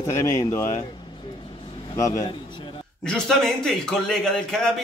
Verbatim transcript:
Tremendo, eh? Vabbè. Giustamente il collega del carabiniere